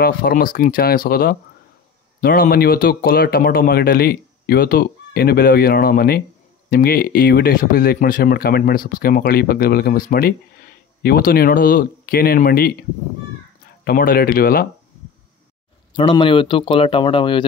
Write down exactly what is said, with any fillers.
Farmers king channel ಸ್ವಾಗತ. ನೋಡೋಣ ಬನ್ನಿ ಇವತ್ತು ಕೋಲಾರ ಟೊಮೊಟೊ ಮಾರ್ಕೆಟಲ್ಲಿ ಇವತ್ತು ಏನು ಬೆಲೆ ಆಗಿದೆ ನೋಡೋಣ ಬನ್ನಿ. ನಿಮಗೆ ಈ ವಿಡಿಯೋ ಇಷ್ಟ ಲೈಕ್ ಮಾಡಿ, ಶೇರ್ ಮಾಡಿ, ಕಾಮೆಂಟ್ ಮಾಡಿ, ಸಬ್ಸ್ಕ್ರೈಬ್ ಮಾಡ್ಕೊಳ್ಳಿ. ಈ ಪಕ್ಕದ ಬೆಲ್ ಮಿಸ್ ಮಾಡಿ. ಇವತ್ತು ನೀವು ನೋಡೋದು ಕೆ ಎನ್ ಎನ್ ಮಂಡಿ ಟೊಮೊಟೊ ರೇಟ್ಗಳಿವೆಲ್ಲ ನೋಡೋಣ ಬನ್ನಿ. ಇವತ್ತು ಕೋಲಾರ ಟೊಮೊಟೊ